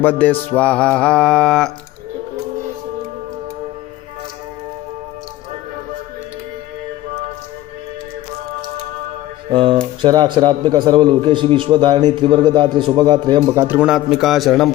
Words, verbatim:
बदे स्वाहा। क्षराक्षरात्मिका सर्वलोकेशी विश्वधारिणी त्रिवर्गदात्री सुभगा त्रयंबका त्रिगुणात्मिका शरणं